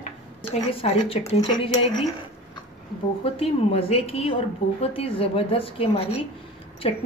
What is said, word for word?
इसमें ये सारी चटनी चली जाएगी। बहुत ही मज़े की और बहुत ही ज़बरदस्त की हमारी चटनी